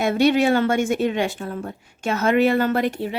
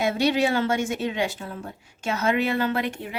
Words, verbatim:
Every real number is a irrational number. क्या हर real number एक